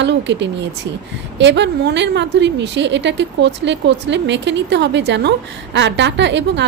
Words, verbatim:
আলু কেটে নিয়েছি। এবার মনের মাধুরী মিশিয়ে এটাকে কচলে কচলে মেখে নিতে হবে যেন ডাটা এবং